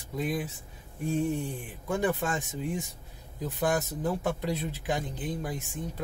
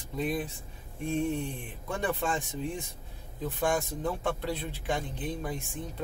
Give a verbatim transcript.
layers. E quando eu faço isso, eu faço não para prejudicar ninguém, mas sim para